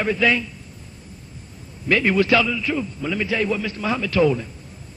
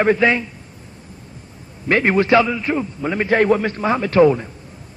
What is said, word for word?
everything. Maybe he was telling the truth. But let me tell you what Mister Muhammad told him.